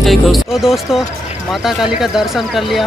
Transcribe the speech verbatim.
तो दोस्तों माता काली का दर्शन कर लिया।